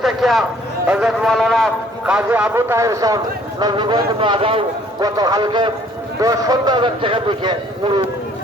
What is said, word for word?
হযরত মাওলানা কাজী আবু তাহের সাহেব নবীগঞ্জ মাগাও গতকালকে দশ পনেরো হাজার টাকা দিকে মুরুখ